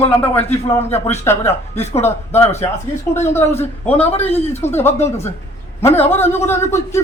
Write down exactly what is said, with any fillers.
বললাম না ওয়াইটি ফুলামানকে পরিষ্কার করে স্কুলটা দাঁড়া বসে আজকে স্কুলটাই দাঁড়া বসে ও না আবার এই স্কুল থেকে ভাব দিতেছে মানে আবার আমি আমি কি